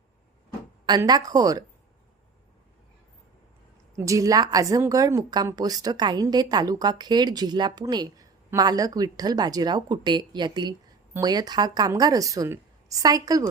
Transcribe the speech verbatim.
अंधाखोर जिल्हा आझमगड, मुक्काम पोस्ट काइंडे, तालुका खेड, जिल्हा पुणे. मालक विठ्ठल बाजीराव कुटे. यातील मयत हा कामगार असून सायकल